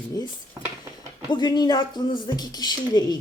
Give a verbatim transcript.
Bugün yine aklınızdaki kişiyle ilgili